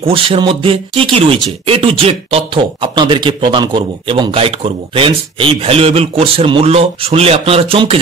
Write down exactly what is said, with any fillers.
কোর্সের মধ্যে কি কি রয়েছে এ টু জেড তথ্য আপনাদেরকে প্রদান করব এবং গাইড করব। ফ্রেন্ডস, এই ভ্যালুয়েবল কোর্সের মূল্য শুনলে আপনারা চমকে